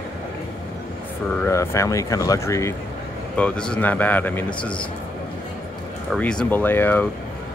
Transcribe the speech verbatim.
for uh, family kind of luxury boat. This isn't that bad. I mean, this is a reasonable layout.